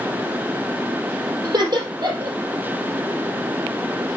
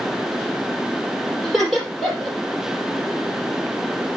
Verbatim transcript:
(no speech)